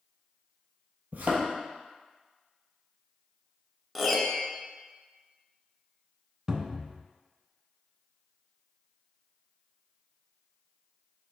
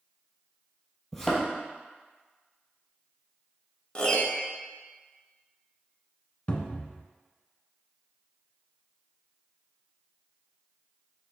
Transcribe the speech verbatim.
(no speech)